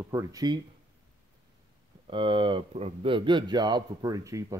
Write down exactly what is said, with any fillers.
pretty cheap. Uh, a good job for pretty cheap, I